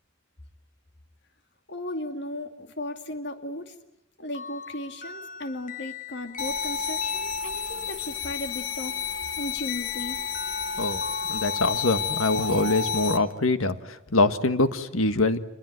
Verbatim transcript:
Oh, you know what's in the woods? Lego creations, elaborate cardboard constructions, anything that required a bit of ingenuity. Oh, that's awesome. I was always more of reader, lost in books usually.